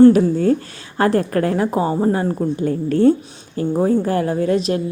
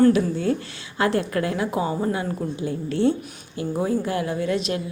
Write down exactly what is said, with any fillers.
ఉంటుంది. అది ఎక్కడైనా కామన్ అనుకుంటలేండి. ఇంకో ఇంకా అలోవెరా జెల్